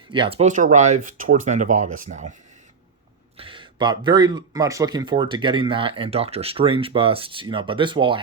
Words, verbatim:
yeah, it's supposed to arrive towards the end of August now. But very much looking forward to getting that and Doctor Strange busts, you know, but this will